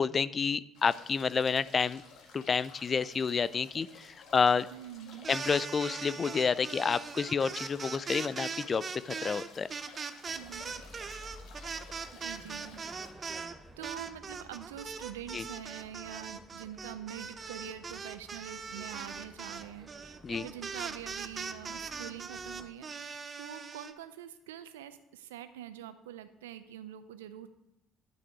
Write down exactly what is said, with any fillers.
बोलते हैं कि आपकी मतलब है ना टाइम टू टाइम चीज़ें ऐसी हो जाती हैं कि एम्प्लॉयज़ को इसलिए बोल दिया जाता है कि आप किसी और चीज़ पे फोकस करिए वरना आपकी जॉब पे खतरा होता है। तो मतलब अब जो जी, स्टूडेंट्स हैं या जिनका मिड करियर प्रोफेशनल में आगे जा रहे हैं जी, या जिनका अभी अभी स्कूलिंग खत्म हुई है, तो कौन कौन से स्किल्स सेट हैं जो आपको लगता है कि उन लोगों को जरूर